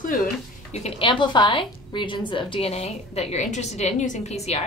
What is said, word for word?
include, you can amplify regions of D N A that you're interested in using P C R.